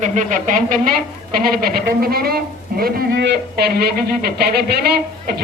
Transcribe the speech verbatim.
करने का काम करना, कमल का बटन दबाना, मोदी जी और योगी जी को ताकत देना।